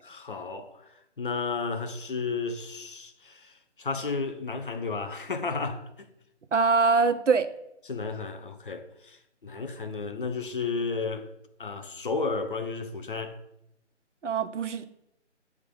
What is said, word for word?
好，那他是他是南韩对吧？呃，对。是南韩，OK。南韩的那就是啊、首尔，不然就是釜山。呃，不是。